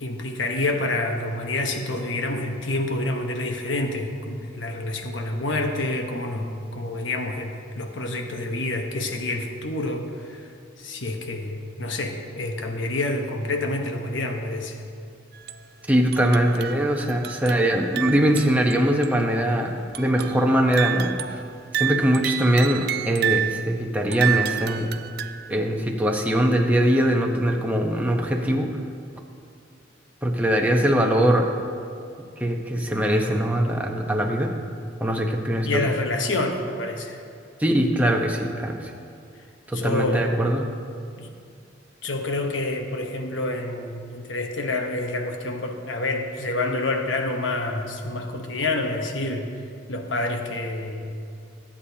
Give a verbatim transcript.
que implicaría para la humanidad si todos viviéramos el tiempo de una manera diferente, la relación con la muerte, cómo, nos, cómo veríamos los proyectos de vida, qué sería el futuro, si es que, no sé, eh, cambiaría completamente la humanidad, me parece. Sí, totalmente, ¿eh? O sea, sería, dimensionaríamos de manera, de mejor manera, ¿no? Siento que muchos también eh, se evitarían esa eh, situación del día a día de no tener como un objetivo, porque le darías el valor que, que se merece, ¿no? a, la, a la vida, o no sé qué opinas. Y a la relación, me parece. Sí, claro que sí, claro que sí. Totalmente yo, de acuerdo. Yo creo que, por ejemplo, en Interestelar es la cuestión, por, a ver, llevándolo al plano más, más cotidiano, es decir, los padres que,